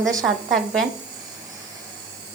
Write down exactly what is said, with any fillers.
আমাদের সাথে থাকবেন।